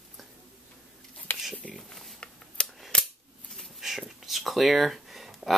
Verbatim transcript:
Let's show you. Make sure it's clear.